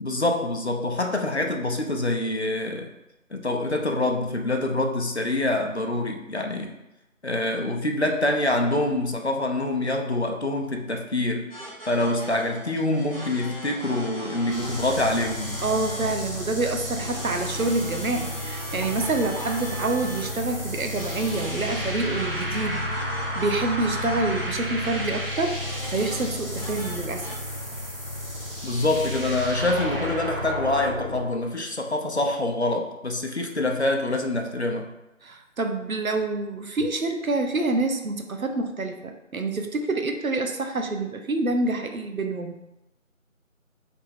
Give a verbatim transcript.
بالظبط بالظبط، وحتى في الحاجات البسيطة زي توقيتات الرد، في بلاد الرد السريع ضروري يعني. آه، وفي بلاد تانية عندهم ثقافة انهم ياخدوا وقتهم في التفكير، فلو استعجلتيهم ممكن يفتكروا انك بتضغطي عليهم. اه فعلا، وده بيأثر حتى على الشغل الجماعي. يعني مثلا لو حد اتعود يشتغل في بيئة جماعية ولقى فريقه الجديد بيحب يشتغل بشكل فردي أكتر، هيحصل سوء تفاهم للأسف. بالظبط كده، انا شايف ان كل ده محتاج وعي وتقبل، مفيش ثقافة صح وغلط، بس في اختلافات ولازم نحترمها. طب لو في شركة فيها ناس من ثقافات مختلفة، يعني تفتكر ايه الطريقة الصح عشان يبقى فيه دمج حقيقي بينهم؟